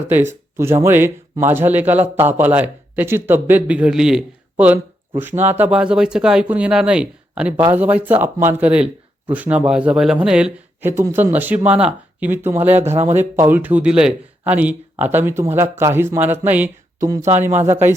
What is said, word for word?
करतेस? तुझ्यामुळे माझ्या लेकाला ताप आलाय, त्याची तब्येत बिघडलीये. पण कृष्णा आता बाळजाबाईचं काय ऐकून घेणार नाही आणि बाळजाबाईचा अपमान करेल. कृष्णा बाळजाबाईला म्हणेल, हे तुमचं नशीब माना की मी तुम्हाला या घरामध्ये पाऊल ठेवू दिलंय आणि आता मी तुम्हाला काहीच मानत नाही. तुमचा आणि माझा काही